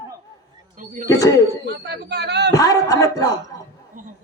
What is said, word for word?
କିଛି ଭାରତ ମାତ୍ରା